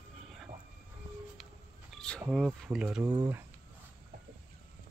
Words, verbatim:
छ फुलहरू।